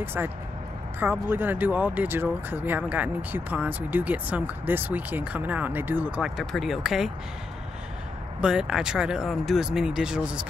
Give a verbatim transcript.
I'm probably going to do all digital because we haven't got any coupons. We do get some this weekend coming out, and they do look like they're pretty okay. But I try to um, do as many digitals as possible.